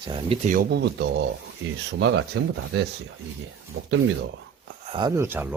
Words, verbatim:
자, 밑에 이 부분도 이 수마가 전부 다 됐어요. 이게 목덜미도 아주 잘